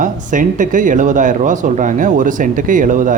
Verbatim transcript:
சென்ட்டுக்கு எழுபதாயிரம் ரூபா சொல்கிறாங்க. ஒரு சென்ட்டுக்கு எழுபதாயிரம்